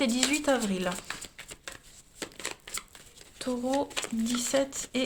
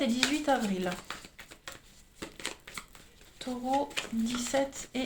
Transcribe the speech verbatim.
dix-huit avril. Taureau, dix-sept et